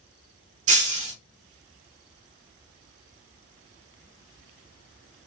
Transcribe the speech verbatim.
(no speech)